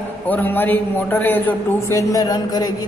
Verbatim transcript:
और हमारी मोटर है जो टू फेज में रन करेगी।